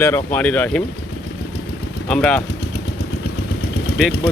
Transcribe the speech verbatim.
রহমানির রহিম। আমরা দেখব